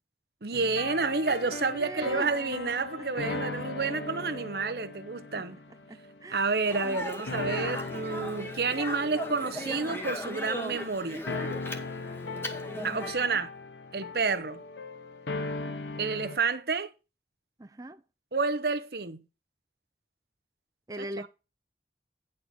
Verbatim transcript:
Bien, amiga, yo sabía que le ibas a adivinar porque, bueno, eres muy buena con los animales, te gustan. A ver, a ver, vamos a ver. mm, ¿Qué animal es conocido por su gran memoria? Ah, opción A, el perro, el elefante Ajá. o el delfín. El, ele- Chocho.